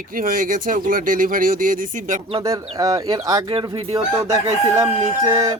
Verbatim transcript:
বিক্রি হয়ে গেছে, ওগুলো ডেলিভারিও দিয়ে দিছি। আপনাদের এর আগের ভিডিও তো দেখাইছিলাম নিচে